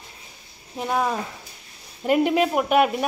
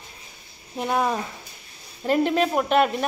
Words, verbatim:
ஏன்னா ரெண்டுமே போட்டால் அப்படின்னா